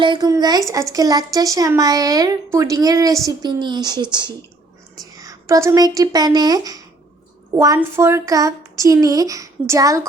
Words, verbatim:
আসসালামাইকুম গাইস, আজকে লাচ্চা সেমাইয়ের পুডিংয়ের রেসিপি নিয়ে এসেছি। প্রথমে একটি প্যানে ওয়ান ফোর কাপ চিনি জাল